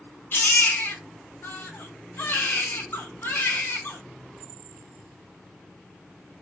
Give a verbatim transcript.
(no speech)